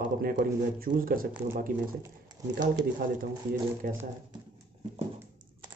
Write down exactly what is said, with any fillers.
आप अपने अकॉर्डिंग जो है चूज़ कर सकते हो। बाकी मैं इसे निकाल के दिखा देता हूँ कि ये जो है कैसा है।